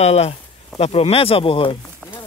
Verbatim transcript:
la, la promesa, boy.